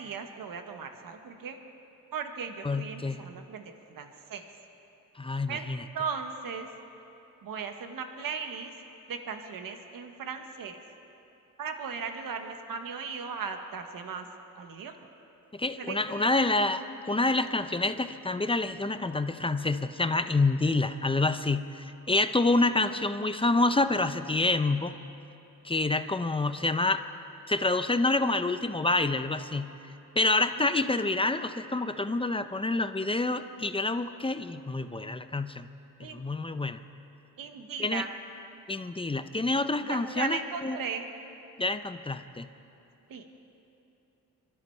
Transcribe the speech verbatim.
días lo voy a tomar, ¿sabes por qué? Porque yo estoy Porque, empezando a aprender francés. ah, imagínate. Entonces, voy a hacer una playlist de canciones en francés para poder ayudarles a mi oído a adaptarse más al idioma. Ok, una, una, de la, una de las canciones estas que están virales es de una cantante francesa, se llama Indila, algo así. Ella tuvo una canción muy famosa, pero hace tiempo, que era como, se llama, se traduce el nombre como El Último Baile, algo así. Pero ahora está hiper viral, o sea, es como que todo el mundo la pone en los videos y yo la busqué y es muy buena la canción, es muy muy buena. Indila. Tiene, Indila. Tiene otras canciones. Ya la encontré. Ya la encontraste.